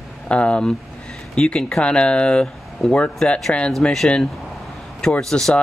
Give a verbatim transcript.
Um, you can kind of work that transmission towards the side.